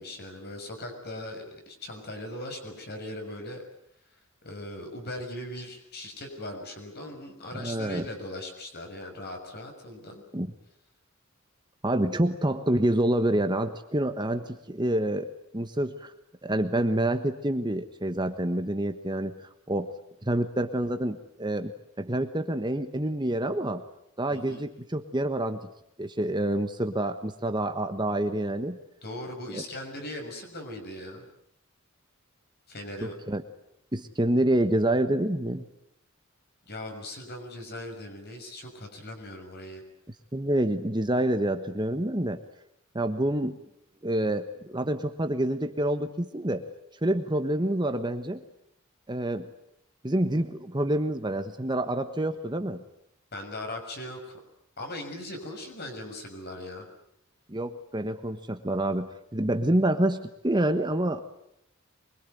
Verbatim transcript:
Yani böyle sokakta çantayla dolaşmamış her yere böyle e, Uber gibi bir şirket varmış orada. Onun araçlarıyla Evet. dolaşmışlar yani rahat rahat ondan. Abi çok tatlı bir gezi olabilir yani antik Yunan, antik e, Mısır yani ben merak ettiğim bir şey zaten medeniyet yani o piramitler falan zaten e, ya piramitler falan en, en ünlü yeri ama daha Hı hı. gezecek birçok yer var antik e, şey e, Mısır'da Mısır'a da, dair yani. Doğru, bu İskenderiye Mısır'da mıydı ya? Feneri. Yok ya İskenderiye Cezayir'de değil mi? Ya Mısır'da mı Cezayir'de mi? Neyse, çok hatırlamıyorum orayı. İskenderiye Cezayir'de diye hatırlıyorum ben de. Ya bunun e, zaten çok fazla gezilecek yer olduğu kesin de şöyle bir problemimiz var bence. E, Bizim dil problemimiz var. Yani sende Ara- Arapça yoktu değil mi? Bende Arapça yok. Ama İngilizce konuşur bence Mısırlılar ya. Yok be ne konuşacaklar abi. Bizim bir arkadaş gitti yani ama